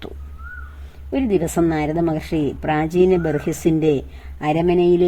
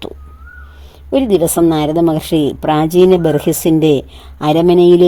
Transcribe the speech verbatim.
ഒരു ദിവസം നാരദ മഹർഷി പ്രാചീന ബർഹിസിൻ്റെ അരമനയിലെ